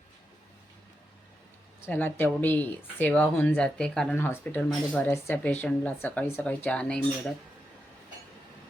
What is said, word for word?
चला तेवढी सेवा होऊन जाते, कारण हॉस्पिटलमध्ये बऱ्याचशा पेशंटला सकाळी सकाळी चहा नाही मिळत.